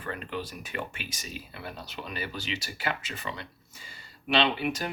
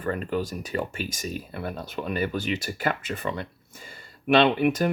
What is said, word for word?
render goes into your P C, and then that's what enables you to capture from it. Now, in terms